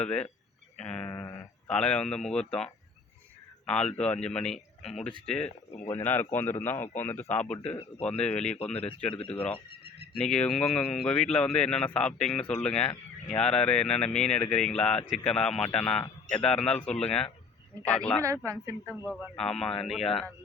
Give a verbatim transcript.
காலையில் வந்து முகூர்த்தம் நாலு டு அஞ்சு மணி முடிச்சுட்டு கொஞ்ச நேரம் உட்காந்துருந்தோம். உட்காந்துட்டு சாப்பிட்டு இப்போ வந்து வெளியே உட்காந்து ரெஸ்ட் எடுத்துகிட்டு இருக்கிறோம். இன்றைக்கி உங்கள் உங்கள் வீட்டில் வந்து என்னென்ன சாப்பிட்டீங்கன்னு சொல்லுங்கள். யார் யார் என்னென்ன மீன் எடுக்கிறீங்களா, சிக்கனா, மட்டனா, எதாக இருந்தாலும் சொல்லுங்கள், பார்க்கலாம். ஆமாம், நீங்கள்